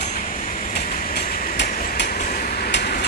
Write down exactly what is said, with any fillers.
(no speech)